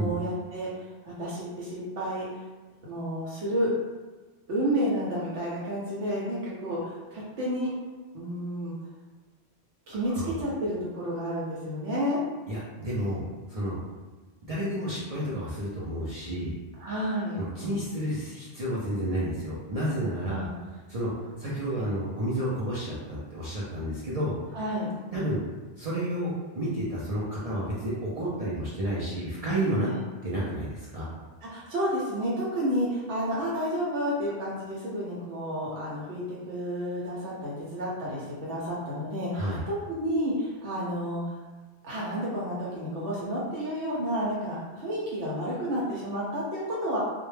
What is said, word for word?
こうやって私って失敗もうする運命なんだみたいな感じで、なんかこう勝手にうーん決めつけちゃってるところがあるんですよね。いや、でも、その、誰でも失敗とかはすると思うし、はい。その気にする必要は全然ないんですよ。なぜなら、うん。その、先ほどあの、お水をこぼしちゃったっておっしゃったんですけど、はい。多分それを見ていたその方は別に怒ったりもしてないし、不快にもなっはい。てなくないですか？あ、そうですね。特にあの、「あ、大丈夫」っていう感じですぐにこう、あの、拭いてくださったり、手伝ったりしてくださったので、はい。特にあの、「あ、なんでこんな時にこぼすの」っていうような、なんか雰囲気が悪くなってしまったっていうことは